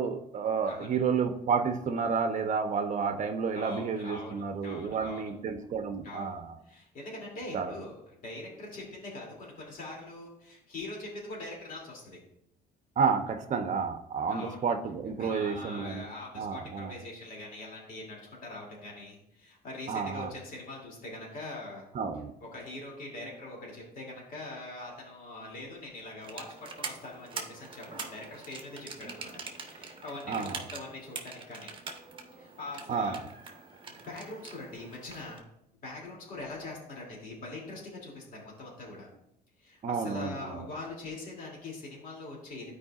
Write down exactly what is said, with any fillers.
ఆహ్, హీరోలు పాటిస్తున్నారా? లేదా? వాళ్ళు ఆ టైంలో ఎలా బిహేవ్ అవునవును. జేస్తున్నారు? అవును. ఇవన్నీ అవును. తెలుసుకోవడం అవును. ఆహ్, ఎందుకనంటే చాలా. ఇప్పుడు డైరెక్టర్ చెప్పిందే కాదు కొన్ని కొన్ని సార్లు హీరో చెప్పింది కూడా డైరెక్టర్ వినాల్సొస్తది. ఆ! ఖచ్చితంగా. ఆ! ఆన్ ద అవును. స్పాట్ ఇంప్రూవైజేషన్ గాని. ఆహ్, ఆన్ ద ఆ! స్పాట్ ఆ! ఇంప్రూవైజేషన్‌లు గాని, అలాంటియి నడుచుకుంటా రావటం గాని, ఆహ్, ఆ! రీసెంట్‌గా ఆ! వచ్చిన సినిమాలు చూస్తే గనక, అవును. ఒక హీరోకి డైరెక్టర్ ఒకటి చెప్తే గనక, అతను లేదు నేనిలాగ వాచ్ పట్టుకొనొస్తాను అని జెప్పేసని చెప్పడం. డైరెక్టర్ స్టేజ్ మీదే చెప్పాడనమాట. అవన్నీ ఆ! రిఫరెన్స్‌లవన్నీ చూడటానికి కానీ, ఆహ్, అసల ఆ! బ్యాక్‌గ్రౌండ్ స్కోర్ అండి. ఈ మధ్యన బ్యాక్‌గ్రౌండ్ స్కోర్ ఎలా చేస్తున్నారనేది భలే ఇంట్రెస్టింగ్‌గా చూపిస్తున్నారు మొత్తం అంతా గూడా. అస్సలా అవునవును. అవును. వాళ్ళు చేసేదానికి సినిమాల్లో వచ్చే